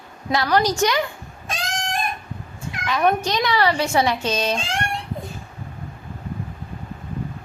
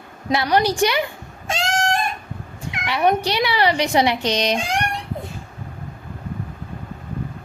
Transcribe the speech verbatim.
নামো নিচে। এখন কে নামাবে সোনাকে?